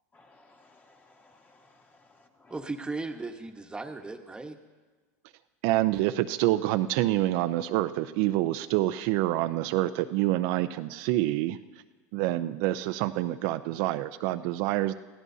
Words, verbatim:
Well, if he created it, he desired it, right? And if it's still continuing on this earth, if evil is still here on this earth that you and I can see, then this is something that God desires. God desires